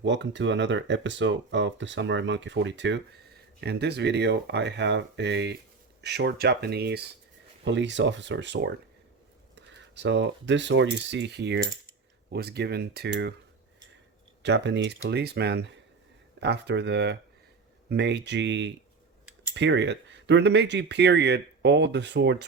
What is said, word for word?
Welcome to another episode of the Samurai Monkey forty-two. In this video I have a short Japanese police officer sword. So this sword you see here was given to Japanese policemen after the Meiji period. During the Meiji period, all the swords